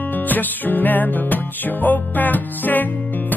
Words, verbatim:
Just remember what your old pal said.